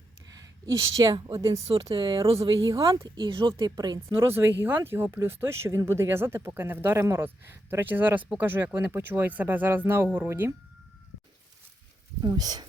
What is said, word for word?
І ще один сорт розовий гігант і жовтий принц. Ну, розовий гігант, його плюс то, що він буде в'язати, поки не вдаре мороз. До речі, зараз покажу, як вони почувають себе зараз на огороді. Ось.